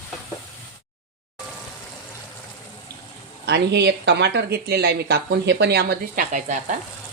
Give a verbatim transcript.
आणि हे एक टमाटर घेतलेलं आहे मी कापून, हे पण यामध्येच टाकायचं आता.